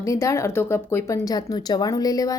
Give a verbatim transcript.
મગની દાળ અડધો કપ કોઈપણ જાતનું ચવાણું લઈ લેવાનું.